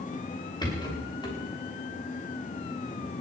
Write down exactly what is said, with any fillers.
(no speech)